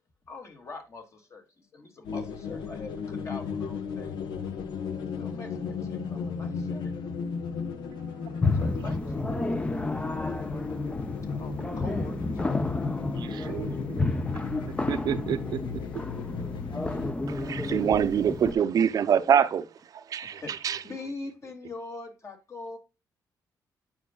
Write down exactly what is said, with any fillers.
I don't even rock muscle shirts. She sent me some muscle shirts. I had the cookout one on today. No Mexican chick from a nice shirt. So thank you. Oh, she wanted you to put your beef in her taco. Beef in your taco.